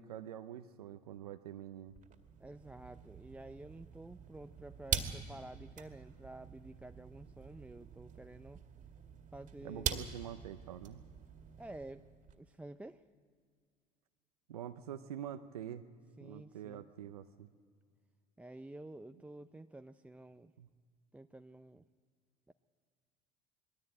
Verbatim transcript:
de alguns sonhos quando vai ter menino. Exato, e aí eu não tô pronto, preparado e querendo pra abdicar de alguns sonhos meus. Eu tô querendo fazer... É bom pra você manter e tal, né? É, fazer o quê? Bom, a pessoa se manter, sim, manter sim. ativa assim. Aí eu, eu tô tentando assim, não... Tentando não...